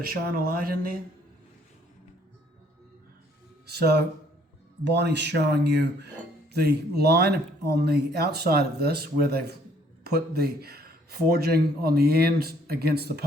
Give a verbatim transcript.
Shine a light in there. So Bonnie's showing you the line on the outside of this where they've put the forging on the end against the